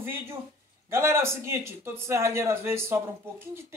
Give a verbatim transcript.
vídeo. Galera, é o seguinte, todo serralheiro às vezes sobra um pouquinho de tempo